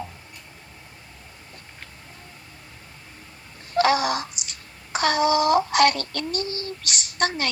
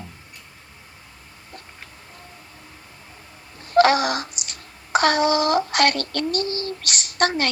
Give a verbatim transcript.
Uh, kalau hari ini bisa nggak